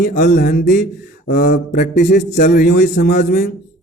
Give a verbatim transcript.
अलहंदी practices चल रही हो इस समाज में।